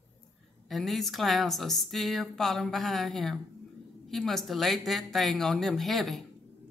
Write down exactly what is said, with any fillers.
And these clowns are still following behind him. He must have laid that thing on them heavy.